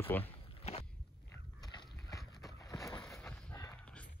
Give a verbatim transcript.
Cool.